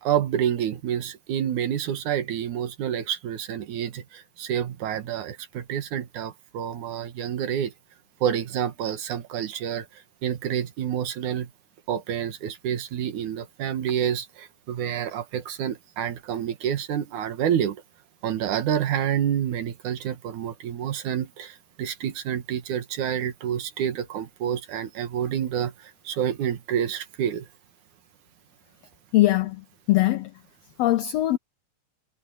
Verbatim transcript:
upbringing means in many society emotional expression is shaped by the expectation taught from a younger age. For example, some culture encourage emotional opens, especially in the families where affection and communication are valued. On the other hand, many culture promote emotion restriction, teach a child to stay the composed and avoiding the showing interest feel. Yeah, that also